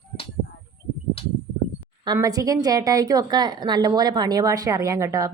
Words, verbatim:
അമ്മച്ചിക്കും ചേട്ടായിക്കും ഒക്കെ നല്ലപോലെ പണിയ ഭാഷ അറിയാം കേട്ടോ.